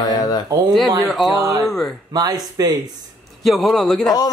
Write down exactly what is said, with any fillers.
Oh yeah, look. Oh Damn, my you're God. all over. MySpace. Yo, hold on, look at that. Oh